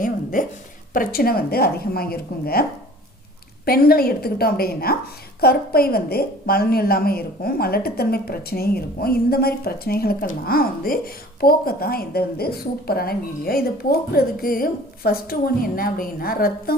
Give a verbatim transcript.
வந்து பிரச்சனை வந்து அதிகமாக இருக்குங்க. பெண்களை எடுத்துக்கிட்டோம் அப்படின்னா கருப்பை வந்து பலன் இல்லாமல் இருக்கும், மலட்டுத்தன்மை பிரச்சனையும் இருக்கும். இந்த மாதிரி பிரச்சனைகளுக்கெல்லாம் வந்து போக்கத்தான் இதை வந்து சூப்பரான வீடியோ. இதை போக்குறதுக்கு ஃபஸ்ட்டு ஒன்று என்ன அப்படின்னா ரத்தம்